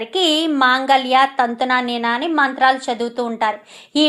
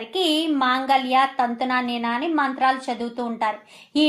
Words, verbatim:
కి మాంగళ్య తంతునా నేనా అని మంత్రాలు చదువుతూ ఉంటారు. ఈ